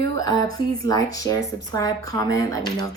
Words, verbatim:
Uh, please like, share, subscribe, comment. Let me know if